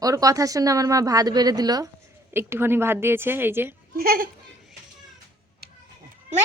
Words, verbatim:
ওর কথা শুনে আমার মা ভাত বেড়ে দিল, একটুখানি ভাত দিয়েছে এই যে।